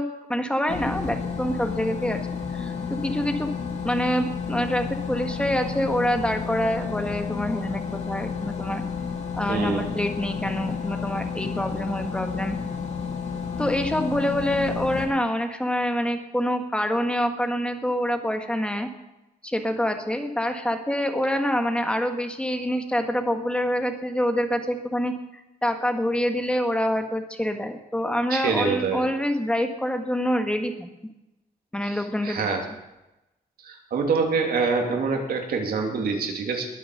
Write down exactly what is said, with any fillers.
মানে সবাই না, ব্যতিক্রম সব জায়গাতেই আছে। তো কিছু কিছু মানে ট্রাফিক পুলিশরাই আছে, ওরা দাঁড় করায়, বলে তোমার হেলমেট কোথায়, কিংবা তোমার নাম্বার প্লেট নেই কেন, কিংবা তোমার এই প্রবলেম ওই প্রবলেম। তো এইসব বলে বলে ওরা না অনেক সময় মানে কোনো কারণে অকারণে তো ওরা পয়সা নেয়, সেটা তো আছে। তার সাথে ওরা না মানে আরো বেশি এই জিনিসটা এতটা পপুলার হয়ে গেছে যে ওদের কাছে একটুখানি টাকা ধরিয়ে দিলে ওরা হয়তো ছেড়ে দেয়। তো আমরা ছেড়েও দেয়। অলওয়েজ ড্রাইভ করার জন্য রেডি থাকি, মানে লোকজনকে হ্যাঁ, দেখেছি। আমি তোমাকে আহ, এমন একটা একটা এক্সাম্পল দিচ্ছি, ঠিক আছে?